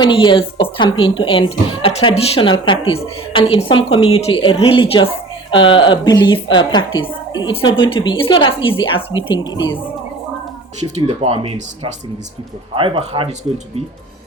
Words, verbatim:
twenty years of campaign to end a traditional practice and in some community a religious uh, belief uh, practice. It's not going to be, it's not as easy as we think it is. Shifting the power means trusting these people. However hard it's going to be,